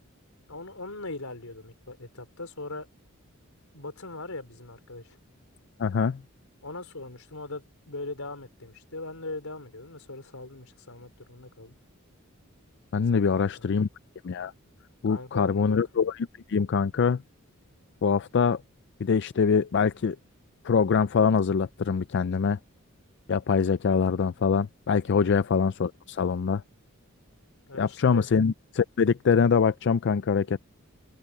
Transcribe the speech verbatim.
Onu, onunla ilerliyordum ilk etapta. Sonra Batın var ya bizim arkadaş. Aha. Ona sormuştum. O da böyle devam et demişti. Ben de öyle devam ediyordum. Ve sonra saldım işte. Salmak durumunda kaldım. Ben de bir Sen araştırayım bakayım ya. Bu kanka ona bir bak. karbonhidrat olayı diyeyim kanka. Bu hafta bir de işte bir belki program falan hazırlattırım bir kendime. Yapay zekalardan falan. Belki hocaya falan sorarım salonda. Ha Yapacağım ama işte senin, senin dediklerine de bakacağım kanka hareket.